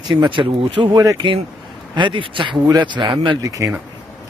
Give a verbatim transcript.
كما تلوثوه، ولكن هذه في التحولات العامه اللي كاينه.